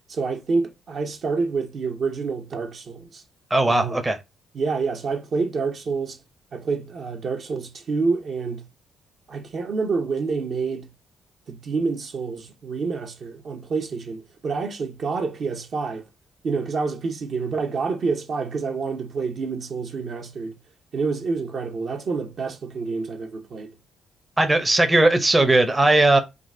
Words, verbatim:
So I think I started with the original Dark Souls. Oh wow. Um, Okay. yeah, yeah. So I played Dark Souls. I played uh, Dark Souls two, and I can't remember when they made the Demon Souls remaster on PlayStation, but I actually got a P S five, you know, because I was a P C gamer, but I got a P S five because I wanted to play Demon Souls remastered, and it was it was incredible. That's one of the best looking games I've ever played. I know Sekiro. It's so good. I uh,